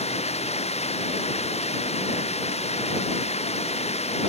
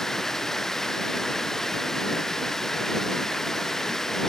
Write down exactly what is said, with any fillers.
(no speech)